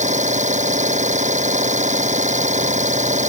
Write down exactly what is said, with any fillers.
(no speech)